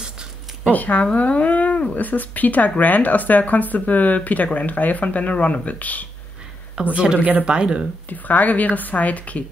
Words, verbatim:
Oh. Ich habe, wo ist es? Peter Grant aus der Constable Peter Grant-Reihe von Ben Aronovich. Oh, so, ich hätte gerne beide. Die Frage wäre Sidekick.